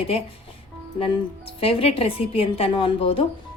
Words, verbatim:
ಇದೆ. ನನ್ನ favourite recipe ಅಂತಲೂ ಅನ್ಬೋದು.